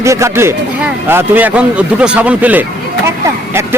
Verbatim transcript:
দিয়ে কাটলে তুমি এখন দুটো সাবান পেলে একটা একটা